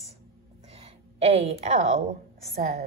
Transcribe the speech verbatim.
A L says,